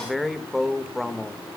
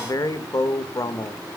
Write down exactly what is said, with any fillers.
Very faux promo.